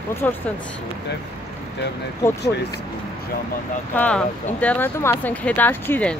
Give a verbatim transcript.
Ոնց ինտերնետում չես ժամանակ հա ինտերնետում ասենք հետաքրքիր են